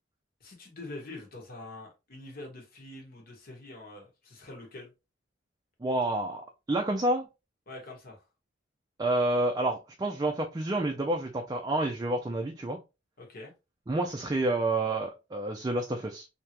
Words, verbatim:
Si tu devais vivre dans un univers de film ou de série, hein, euh, ce serait lequel? Waouh. Là, comme ça? Ouais, comme ça. Euh, alors, je pense que je vais en faire plusieurs, mais d'abord, je vais t'en faire un et je vais voir ton avis, tu vois. Ok. Moi, ça serait euh, euh, The Last of Us.